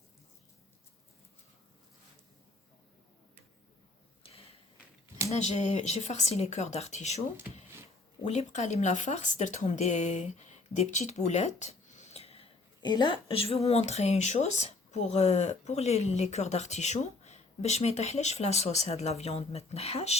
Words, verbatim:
هنا j'ai j'ai farci les cœurs d'artichaut واللي بقى لي من لا farce درتهم des des petites boulettes. Et là je vais vous montrer une chose pour euh, pour les les cœurs d'artichaut باش ما يطيحليش في لا صوص هاد لا viande ما تنحاش.